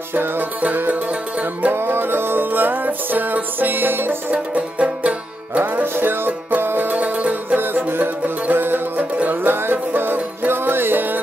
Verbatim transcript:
shall fail, and mortal life shall cease. I shall possess with the veil a life of joy and